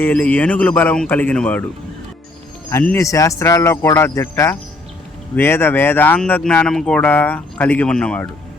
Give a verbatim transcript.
ఏనుగుల బలం కలిగినవాడు. అన్ని శాస్త్రాల్లో కూడా దిట్ట, వేద వేదాంగ జ్ఞానం కూడా కలిగి ఉన్నవాడు.